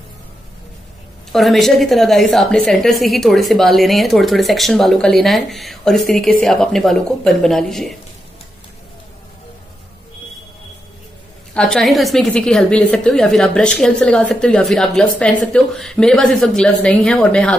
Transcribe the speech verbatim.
और हमेशा की तरह गाइस आपने सेंटर से ही थोड़े से बाल लेने हैं, थोड़े थोड़े सेक्शन बालों का लेना है और इस तरीके से आप अपने बालों को बन बना लीजिए। आप चाहें तो इसमें किसी की हेल्प भी ले सकते हो, या फिर आप ब्रश की हेल्प से लगा सकते हो, या फिर आप ग्लव्स पहन सकते हो। मेरे पास इस वक्त ग्लव्स नहीं है और मैं हाथ